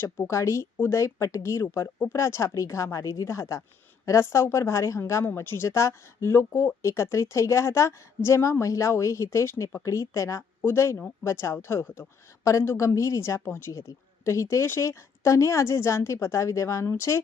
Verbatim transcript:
ચપ્પુ કાઢી ઉદય પટગીર ઉપર ઉપરા છાપરી ઘા મારી દીધા હતા. રસ્તા ઉપર ભારે હંગામો મચી જતા લોકો એકત્રિત થઈ ગયા હતા, જેમાં મહિલાઓએ હિતેશને પકડી તેના ઉદયનો બચાવ થયો હતો, પરંતુ ગંભીર ઈજા પહોંચી હતી. તો હિતેશે તને આજે જાનથી પતાવી દેવાનું છે,